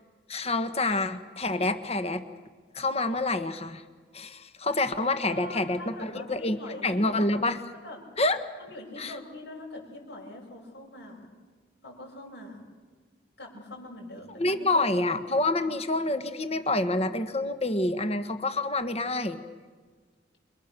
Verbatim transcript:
เขาจะแถแดดแถแดดเข้ามาเมื่อไหร่อะคะเข้าใจคำว่าแถแดดแถแดดมาตอนที่ตัวเองหายงอนแล้วปะถ้าเกิดมันอยู่ที่ตัวพี่ด้วยถ้าเกิดพี่ปล่อยให้เขาเข้ามาเขาก็เข้ามากลับมาเข้ามาเหมือนเดิมแต่ไม่ถ้าพี่ปล่อยอะเพราะว่ามันมีช่วงหนึ่งที่พี่ไม่ปล่อยมาแล้วเป็นครึ่งปีอันนั้นเขาก็เข้ามาไม่ได้